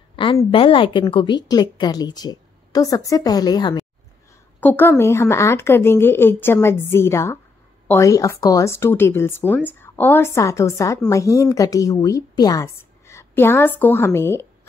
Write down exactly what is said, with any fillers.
And bell icon को भी click कर लीजिए। तो सबसे पहले हमें कुकर में हम ऐड कर देंगे एक चम्मच जीरा, oil of course two tablespoon और साथों साथ महीन कटी हुई प्याज। प्याज को हमें